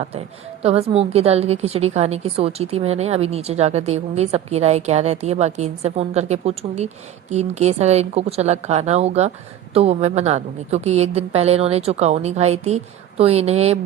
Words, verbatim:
आते हैं। तो बस मूंग की दाल की खिचड़ी खाने की सोची थी मैंने। अभी नीचे जाकर देखूंगी सबकी राय क्या रहती है, बाकी इनसे फ़ोन करके पूछूंगी कि इन केस अगर इनको कुछ अलग खाना होगा तो वो मैं बना दूंगी, क्योंकि एक दिन पहले इन्होंने चुकाओ नहीं खाई थी तो इन्हें